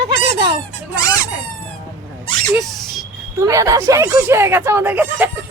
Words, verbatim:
থাকলে দাও। ইস তুমিও তো সেই খুশি হয়ে গেছো আমাদেরকে।